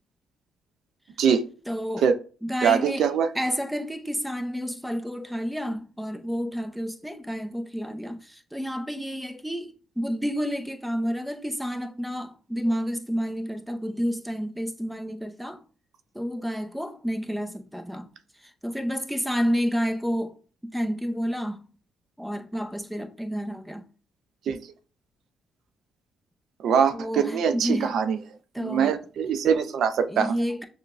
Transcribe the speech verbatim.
जी। तो फिर गाय आगे ने क्या हुआ? ऐसा करके किसान ने उस फल को उठा लिया और वो उठा के उसने गाय को खिला दिया। तो यहाँ पे ये है कि बुद्धि को लेके काम हो रहा है। अगर किसान अपना दिमाग इस्तेमाल नहीं करता, बुद्धि उस टाइम पे इस्तेमाल नहीं करता, तो वो गाय को नहीं खिला सकता था। तो फिर बस किसान ने गाय को थैंक यू बोला और वापस फिर अपने घर आ गया। जी। वाह, तो कितनी अच्छी कहानी है। तो मैं इसे भी सुना सकता हूँ। ये